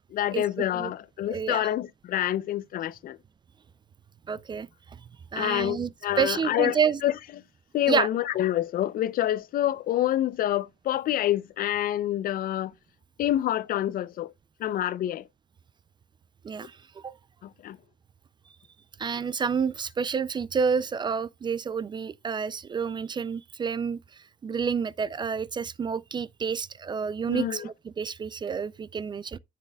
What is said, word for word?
That Is is it? uh, Yeah. Restaurants Brands International. Okay. And And uh, special I have features. to say Yeah. one more thing also, which also owns uh, Poppy Eyes and uh, Tim Hortons also from R B I. Yeah. Okay. And some special features of this would be, uh, as you mentioned, flame grilling method. Uh, it's a smoky taste, uh, unique Mm. smoky taste we, uh, we can mention.